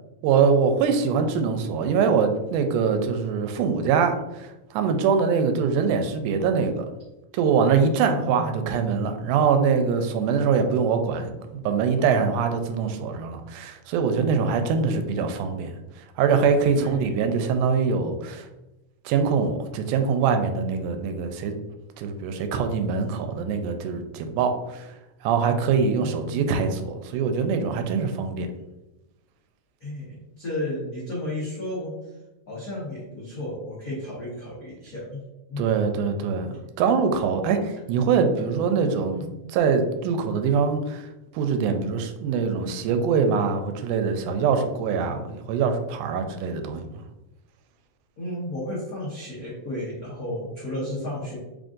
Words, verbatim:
我我会喜欢智能锁，因为我那个就是父母家，他们装的那个就是人脸识别的那个，就我往那儿一站，哗就开门了，然后那个锁门的时候也不用我管，把门一带上，哗就自动锁上了，所以我觉得那种还真的是比较方便，而且还可以从里边就相当于有监控，就监控外面的那个那个谁，就是比如谁靠近门口的那个就是警报，然后还可以用手机开锁，所以我觉得那种还真是方便。诶，这你这么一说，好像也不错，我可以考虑考虑一下。对对对，刚入口，哎，你会比如说那种在入口的地方布置点，比如是那种鞋柜吗，或之类的小钥匙柜啊，或钥匙牌儿啊之类的东西吗？嗯，我会放鞋柜，然后除了是放学